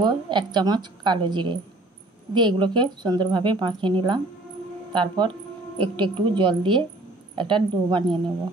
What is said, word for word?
এক চামচ কালো জিরে দিয়ে এগুলোকে সুন্দরভাবে মাখিয়ে নিলাম। তারপর একটু একটু জল দিয়ে একটা ডো বানিয়ে নেব।